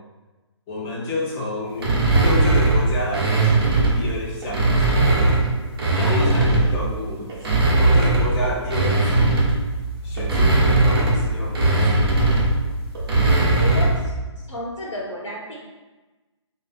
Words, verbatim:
我们就从优质国家第二项房地产购入，优质国家第二选出使用。我们从这个国家定